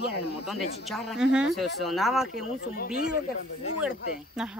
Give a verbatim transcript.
el montón de chicharra, uh-huh. se sonaba que un zumbido que fuerte. Ajá.